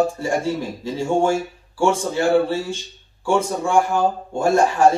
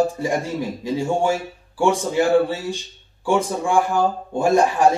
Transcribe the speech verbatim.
القديمة اللي هو كورس غيار الريش، كورس الراحة، وهلا حاليا